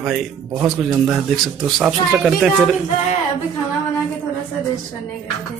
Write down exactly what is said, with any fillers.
भाई बहुत कुछ गंदा है, देख सकते हो। साफ सुथरा करते हैं फिर। अभी खाना बना के थोड़ा सा रेस्ट करने गए थे।